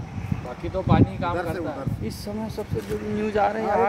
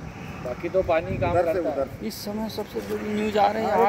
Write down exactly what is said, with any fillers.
बाकी तो पानी काम करता है। इस समय सबसे बड़ी न्यूज आ रही है